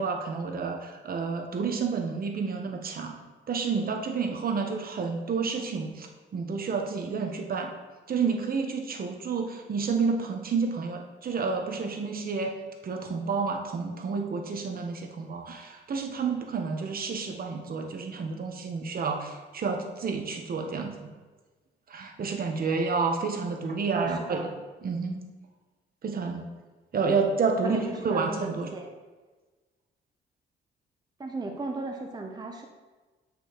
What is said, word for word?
啊，可能我的呃独立生活能力并没有那么强。但是你到这边以后呢，就是很多事情你都需要自己一个人去办。就是你可以去求助你身边的朋亲戚朋友，就是呃不是是那些比如同胞嘛，同同为国际生的那些同胞，但是他们不可能就是事事帮你做，就是很多东西你需要需要自己去做这样子，就是感觉要非常的独立啊，然后是的。嗯哼，非常要要要独立会他们只是拿完成很多。你给钱，但是你更多的是想他是